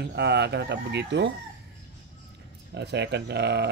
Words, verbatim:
uh, akan tetap begitu. Uh, saya akan uh,